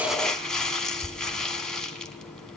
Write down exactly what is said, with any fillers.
(no speech)